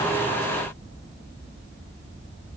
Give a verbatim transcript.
(no speech)